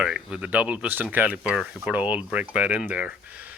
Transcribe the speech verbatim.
Alright, with the double piston caliper, you put an old brake pad in there.